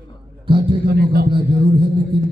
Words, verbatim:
काटे का मुकाबला जरूर है, लेकिन